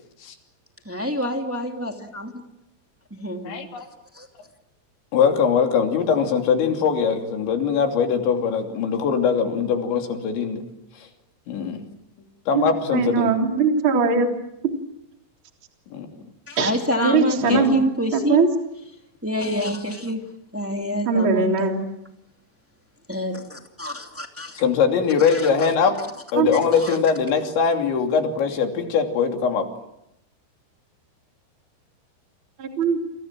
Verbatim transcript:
ايوه ايوه ايوه سلام. ايوه welcome welcome jim tang samsadin fogi ya samsadin ngar faida to para mendukuru daga minta bukan samsadin hmm come up samsadin binta waya ay salam kayfin كويسين يا يا كيف الحمد لله samsadin you raise your hand up and the only thing that the next time you got to press your picture for it to come up.